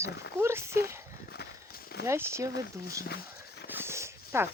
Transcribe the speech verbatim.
Вже в курсі, я ще видужую. Так,